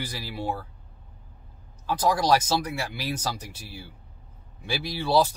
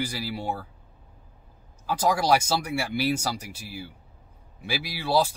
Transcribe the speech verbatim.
anymore. I'm talking like something that means something to you. Maybe you lost